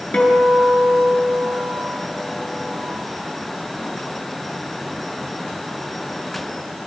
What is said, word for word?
(no speech)